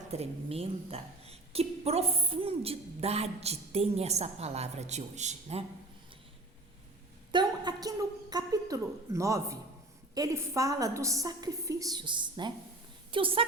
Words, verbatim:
tremenda. Que profundidade tem essa palavra de hoje, né? Então, aqui no capítulo nove, ele fala dos sacrifícios, né? Que os